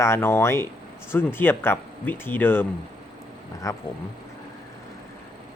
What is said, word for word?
ตาน้อยซึ่งเทียบกับวิธีเดิมนะครับผม